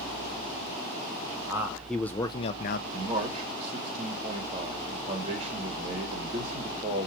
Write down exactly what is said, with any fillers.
Ah, he was working up now. In March sixteen twenty-five, the foundation was made, and Vincent de Paul